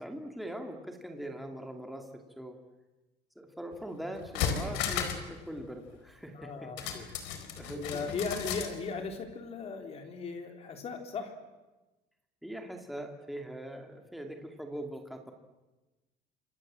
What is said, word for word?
تعلّمت ليها وبقيت كنديرها مرّة، مرّة سيرتو في في رمضان شي مرات ولا كنكون البرد. آه هي هي هي هي على شكل يعني حساء صح؟ هي حساء فيه فيه ديك الحبوب بالقطر.